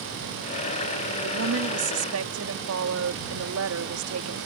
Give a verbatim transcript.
The woman was suspected and followed, and the letter was taken